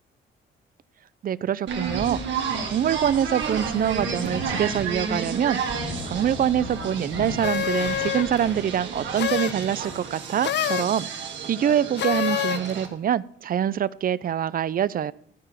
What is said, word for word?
네, 그러셨군요. 박물관에서 본 진화 과정을 집에서 이어가려면 박물관에서 본 옛날 사람들은 지금 사람들이랑 어떤 점이 달랐을 것 같아?처럼 비교해보게 하는 질문을 해보면 자연스럽게 대화가 이어져요.